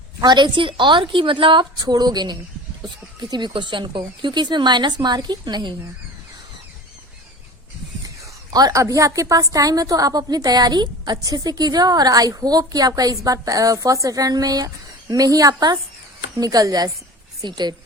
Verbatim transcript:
और एक चीज और कि मतलब आप छोड़ोगे नहीं उसको, किसी भी क्वेश्चन को, क्योंकि इसमें माइनस मार्किंग नहीं है। और अभी आपके पास टाइम है तो आप अपनी तैयारी अच्छे से कीजिए और आई होप कि आपका इस बार फर्स्ट अटेम्प्ट में में ही आपका निकल जाए सीटेट।